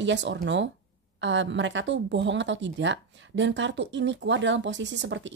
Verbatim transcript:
yes or no, uh, mereka tuh bohong atau tidak, dan kartu ini kuat dalam posisi seperti